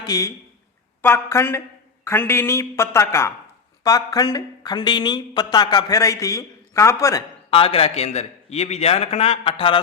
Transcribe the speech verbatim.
कि पाखंड खंडिनी पताका, पाखंड खंडिनी पताका फहराई थी कहाँ पर, आगरा के अंदर। ये भी ध्यान रखना। अठारह